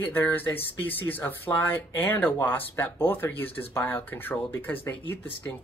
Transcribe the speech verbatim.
There's a species of fly and a wasp that both are used as biocontrol because they eat the stink